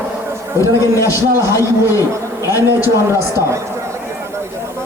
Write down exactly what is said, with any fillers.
ওইটা নাকি national highway N H one রাস্তা।